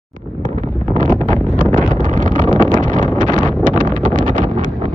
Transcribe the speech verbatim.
(no speech)